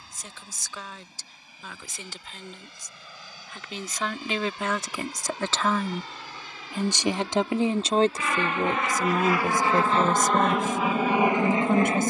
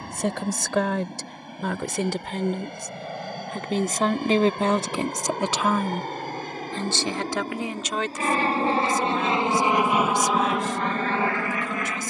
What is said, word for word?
circumscribed Margaret's independence, had been silently rebelled against at the time, and she had doubly enjoyed the few walks and rambles of her first wife, and the contrast